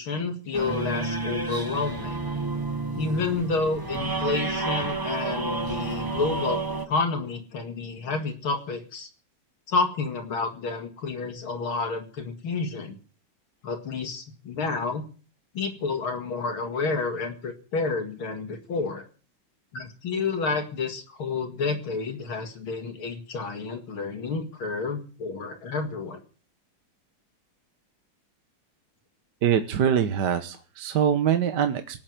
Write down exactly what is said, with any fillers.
feel less overwhelming. Even though inflation and the global economy can be heavy topics, talking about them clears a lot of confusion. At least now, people are more aware and prepared than before. I feel like this whole decade has been a giant learning curve for everyone. It really has. So many unexpected